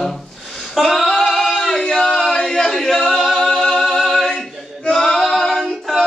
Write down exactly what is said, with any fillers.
Ay, ay, ay, ay.